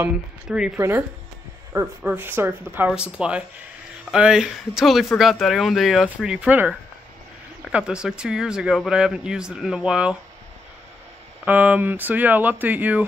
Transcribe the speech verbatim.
um, three D printer, or, or sorry for the power supply. I totally forgot that I owned a uh, three D printer. I got this like two years ago, but I haven't used it in a while. Um, so yeah, I'll update you